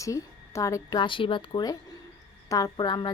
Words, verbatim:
তার একটু আশীর্বাদ করে তারপর আমরা